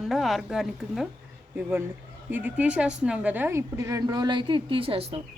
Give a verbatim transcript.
ఆర్గానిక్గా ఇవ్వండి. ఇది తీసేస్తున్నాం కదా, ఇప్పుడు రెండు రోజులు అయితే ఇది తీసేస్తాం.